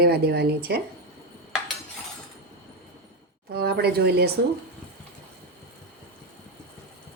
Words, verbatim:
દેવા દેવાની છે. તો આપણે જોઈ લેશું.